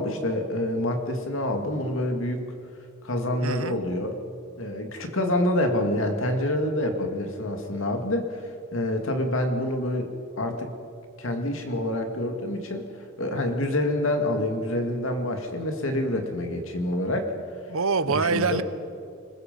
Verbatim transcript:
İşte e, maddesini aldım. Bunu böyle büyük Hı kazanları hı. oluyor. E, küçük kazanda da yapabilirsin. Yani tencerede de yapabilirsin aslında abi de. E, tabii ben bunu böyle artık kendi işim olarak gördüğüm için e, hani güzelinden alayım, güzelinden başlayayım ve seri üretime geçeyim olarak. Oo, bayağı ilerlemiş. düşünüyorum.